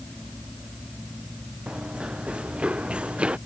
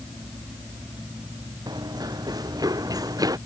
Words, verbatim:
(no speech)